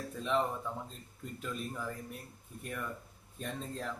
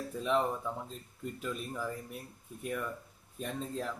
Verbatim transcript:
වෙලාව තමන්ගේ ට්විට් වලින් අර මේ කිය කියන්න ගියාම